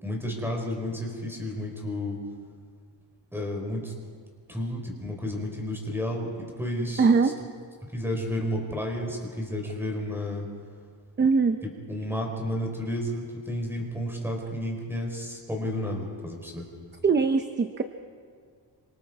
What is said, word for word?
muitas casas, muitos edifícios, muito, uh, muito tudo, tipo uma coisa muito industrial, e depois uhum. se tu quiseres ver uma praia, se tu quiseres ver uma, uhum. tipo, um mato, uma natureza, tu tens de ir para um estado que ninguém conhece, para o meio do nada, estás a perceber? Sim, é isso, tipo,